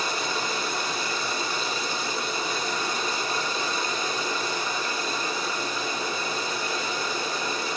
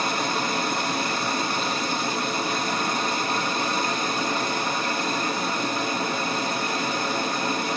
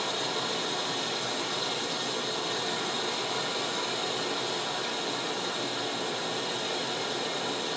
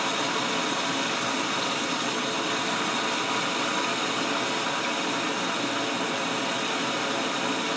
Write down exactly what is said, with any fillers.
(no speech)